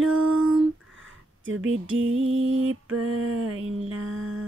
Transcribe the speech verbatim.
long to be deeper in love.